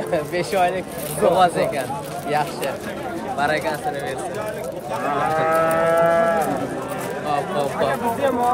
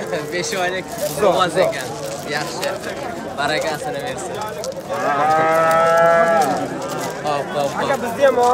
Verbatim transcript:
besh oylik bo'g'oz ekan. Yaxshi. Barakasini bersin. Hop, hop, hop.